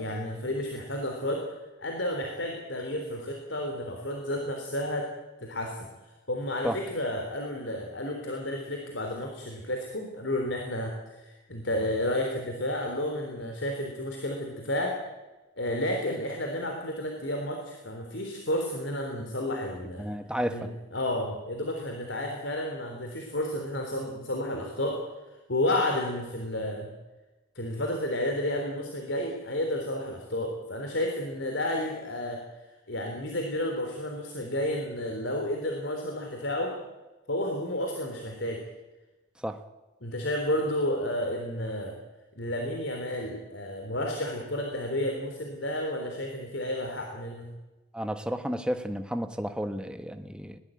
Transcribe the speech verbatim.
يعني الفريق مش محتاج افراد قد ما محتاج تغيير في الخطه وان الافراد ذات نفسها تتحسن. هم على صح. فكره قالوا قالوا الكلام ده لفليك بعد ماتش الكلاسيكو، قالوا له ان احنا انت ايه رايك في الدفاع؟ قال لهم ان شايف ان في مشكله في الدفاع، آه لكن احنا بنلعب كل ثلاث ايام ماتش فمفيش فرصه اننا نصلح ال تعافى اه يا دوبك احنا بنتعافى فعلا، ما فيش فرصه ان احنا نصلح الاخطاء. ووعد ان في في فتره الاعداد اللي قبل الموسم الجاي هيقدر يصلح الاخطاء. فانا شايف ان ده هيبقى يعني ميزه كبيره لبرشلونه الموسم الجاي، ان لو قدر ان هو يصلح دفاعه فهو هجومه اصلا مش محتاج. صح. انت شايف برضو آه ان لامين يامال آه مرشح للكره الذهبيه الموسم ده، ولا شايف ان في لعيبه حق منه؟ انا بصراحه انا شايف ان محمد صلاح هو اللي يعني